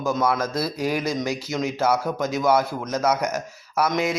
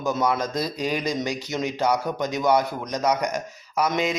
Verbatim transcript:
பூகம்பமானது ஏழு மெக் யூனிட்டாக பதிவாகி உள்ளதாக அமெரிக்க